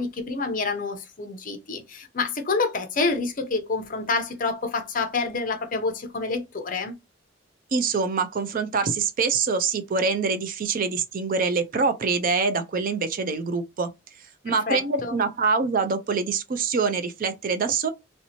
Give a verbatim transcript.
che prima mi erano sfuggiti. Ma secondo te c'è il rischio che confrontarsi troppo faccia perdere la propria voce come lettore? Insomma, confrontarsi spesso sì, può rendere difficile distinguere le proprie idee da quelle invece del gruppo, ma prendersi Perfetto. una pausa dopo le discussioni e riflettere da soli